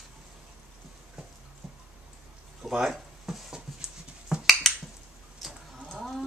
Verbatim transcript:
Không phải.